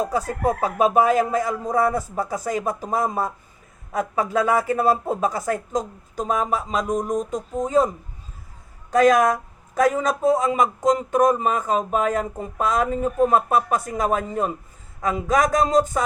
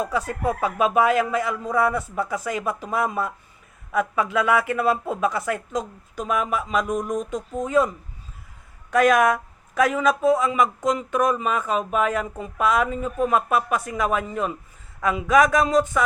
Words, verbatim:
Kasi po, pag babayang may almoranas, baka sa iba tumama. At pag lalaki naman po, baka sa itlog tumama, maluluto po yun. Kaya, kayo na po ang mag-control mga kababayan kung paano nyo po mapapasingawan yon. Ang gagamot sa